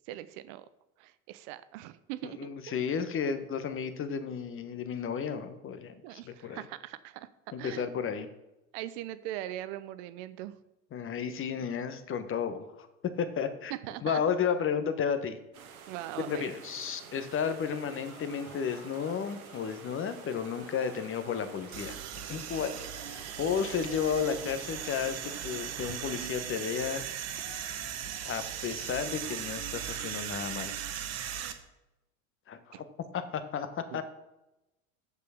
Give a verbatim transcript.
seleccionó esa. Sí, es que los amiguitos de mi, de mi novia podrían ser por ahí. Empezar por ahí. Ahí sí no te daría remordimiento. Ahí sí, niñas, con todo. Va, última pregunta te hago a ti. Va, ¿Qué prefieres? ¿Estar permanentemente desnudo o desnuda, pero nunca detenido por la policía? ¿Cuál? O ser llevado a la cárcel cada vez que, que un policía te vea, a pesar de que no estás haciendo nada malo.